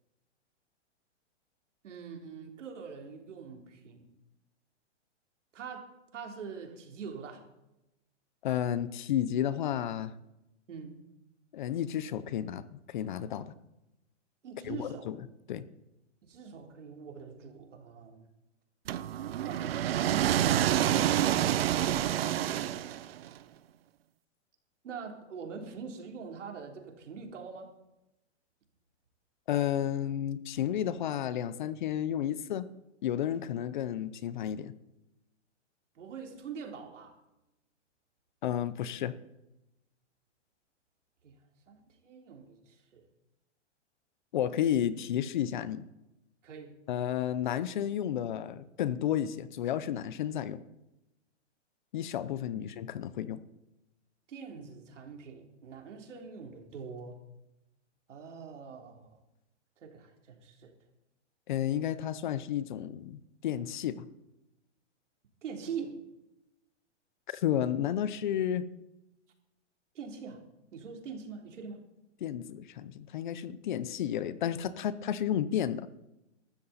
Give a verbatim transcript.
嗯，个人用品，它它是体积有多大？嗯，体积的话，嗯，呃，一只手可以拿，可以拿得到的，一可以只手，握得住的。对，一只手可以握得住。嗯，那我们平时用它的这个频率高吗？嗯，频率的话，两三天用一次，有的人可能更频繁一点。不会是充电宝吧？嗯，不是，两三天用一次，我可以提示一下你，可以。呃，男生用的更多一些，主要是男生在用，一小部分女生可能会用。电子产品男生用的多哦，这个还真是的。呃，应该它算是一种电器吧？电器，可难道是电器啊？你说的是电器吗？你确定吗？电子产品？它应该是电器一类，但是它它它是用电的。